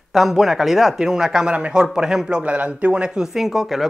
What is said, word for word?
tan buena calidad. Tiene una cámara mejor, por ejemplo, que la del antiguo Nexus cinco, que lo he